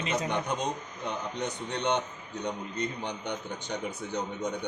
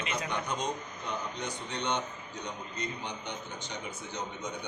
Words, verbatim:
नाथाभाऊ आपल्या सुनेला जिला मुलगीही मानतात, रक्षाकडचे ज्या उमेदवार आहेत